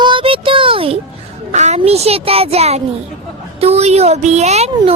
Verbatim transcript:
হবি তুই? আমি সেটা জানি, তুই হবি এক